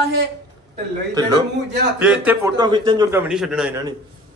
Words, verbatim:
ਇਹ ਢਿੱਲੋ ਹੀ ਜਿਹੜੇ ਮੂੰਹ ਜੇ ਹੱਥ ਤੇ ਇੱਥੇ ਫੋਟੋ ਖਿੱਚਣ ਜੋਗਾ ਵੀ ਨਹੀਂ ਛੱਡਣਾ ਇਹਨਾਂ ਨੇ।